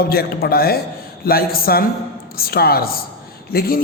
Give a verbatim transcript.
object पढ़ा है like सन stars, लेकिन